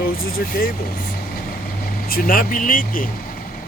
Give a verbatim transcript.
Hoses or cables should not be leaking.